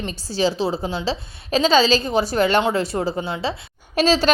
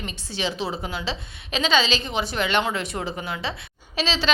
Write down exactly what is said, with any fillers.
Mix ചേർത്ത് കൊടുക്കുന്നുണ്ട്. എന്നിട്ട് അതിലേക്ക് കുറച്ച് വെള്ളം കൂടെ ഒഴിച്ച് കൊടുക്കുന്നുണ്ട്. ഇനി ഇത്ര